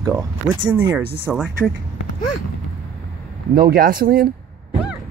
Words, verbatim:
Go. What's in here? Is this electric? Yeah. No gasoline?